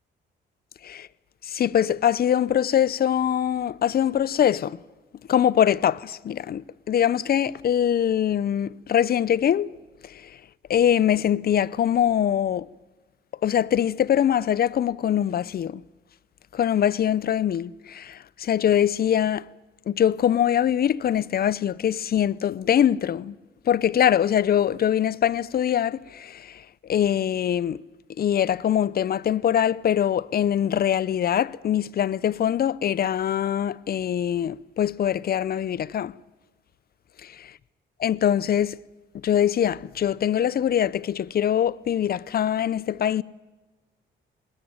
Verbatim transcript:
Sí, pues ha sido un proceso, ha sido un proceso, como por etapas. Mira, digamos que el- recién llegué, eh, me sentía como, o sea, triste, pero más allá como con un vacío, con un vacío dentro de mí. O sea, yo decía, ¿yo cómo voy a vivir con este vacío que siento dentro? Porque claro, o sea, yo, yo vine a España a estudiar, eh, y era como un tema temporal, pero en, en realidad mis planes de fondo era eh, pues poder quedarme a vivir acá. Entonces yo decía, yo tengo la seguridad de que yo quiero vivir acá en este país